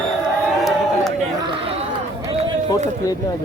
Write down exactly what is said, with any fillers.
Foto